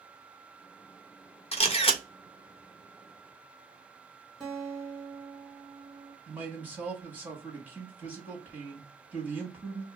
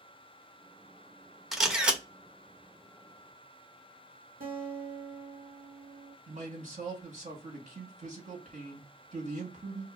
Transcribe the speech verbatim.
Might himself have suffered acute physical pain through the imprudent